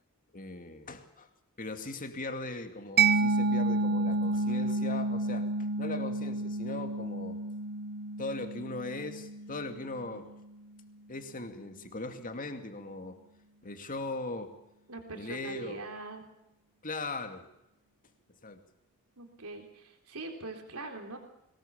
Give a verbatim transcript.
Eh, pero sí se pierde como, sí se pierde como la conciencia, o sea, no la conciencia, sino como todo lo que uno es, todo lo que uno es en, en, psicológicamente, como el yo, la personalidad. El ego. Claro, exacto. Ok, sí, pues claro, ¿no?